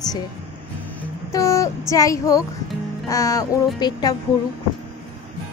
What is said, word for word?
তো যাই হোক, ওরও পেটটা ভরুক।